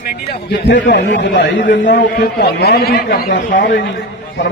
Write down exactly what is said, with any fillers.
ਜਿੱਥੇ ਤੁਹਾਨੂੰ ਵਧਾਈ ਦਿੰਦਾ ਉੱਥੇ ਧੰਨਵਾਦ ਵੀ ਕਰਦਾ ਸਾਰੇ